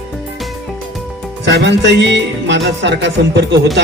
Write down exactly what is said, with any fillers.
साहेबांचाही माझा सारखा संपर्क होता.